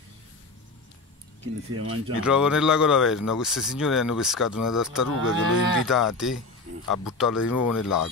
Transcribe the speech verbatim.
Mi trovo nel lago d'Averno, queste signore hanno pescato una tartaruga che l'ho invitati a buttarla di nuovo nel lago.